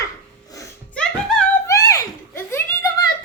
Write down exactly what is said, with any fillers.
Sabi mo open! Hindi naman